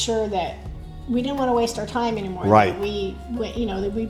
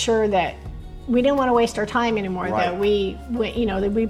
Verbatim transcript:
sure that we didn't want to waste our time anymore. Right. That we, we, you know, that we